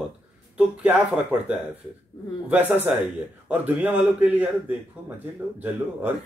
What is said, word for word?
तो क्या फर्क पड़ता है फिर, वैसा सा है ये। और दुनिया वालों के लिए यार देखो मजे लो जलो और